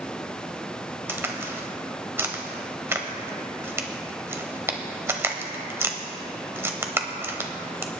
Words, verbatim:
(no speech)